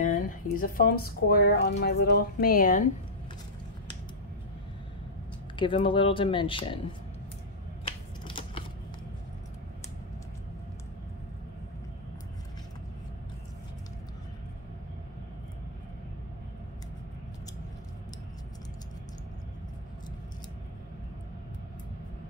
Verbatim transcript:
And use a foam square on my little man. Give him a little dimension.